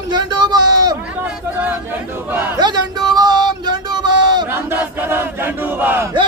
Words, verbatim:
झंडू बम झंडू बम झंडू बम झंडू बम झंडू बम